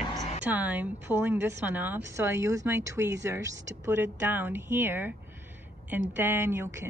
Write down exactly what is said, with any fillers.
time pulling this one off, so I use my tweezers to put it down here, and then you can